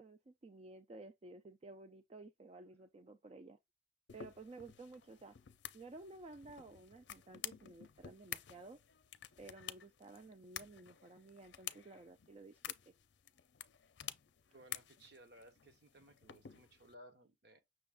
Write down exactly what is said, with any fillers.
un sentimiento y hasta yo sentía bonito y feo al mismo tiempo por ella. Pero pues me gustó mucho, o sea, no era una banda o una cantante que me gustaran demasiado, pero me gustaban a mí y a mi mejor amiga, entonces la verdad sí lo disfruté. Bueno, qué chido, la verdad es que es un tema que me gusta mucho hablar de